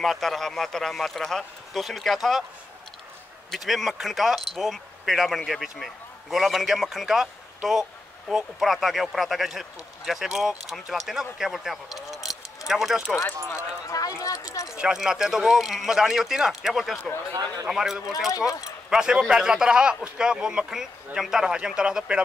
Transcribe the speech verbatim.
मारता रहा मारता रहा मारता रहा तो उसमें क्या था, बीच में मक्खन का वो पेड़ा बन गया, बीच में गोला बन गया मक्खन का। तो वो ऊपर आता गया ऊपर आता गया जैसे जैसे वो हम चलाते हैं ना, वो क्या बोलते हैं आप, क्या बोलते हैं उसको, छाछ बनाते हैं। तो वो मदानी होती है ना, क्या बोलते हैं उसको, हमारे बोलते हैं उसको। वैसे वो पैर चलाता रहा, उसका वो मक्खन जमता रहा जमता रहा तो पेड़ा